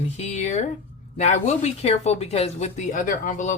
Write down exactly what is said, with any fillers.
Here. Now I will be careful because with the other envelope